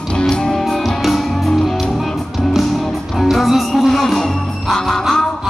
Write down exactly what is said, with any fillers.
Razem z podróżą.